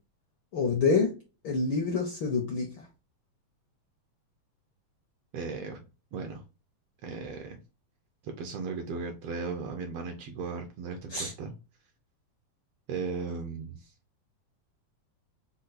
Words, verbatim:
O D, el libro se duplica. Eh, bueno, eh, estoy pensando que tengo que traer a mi hermano chico a responder esta encuesta. Eh,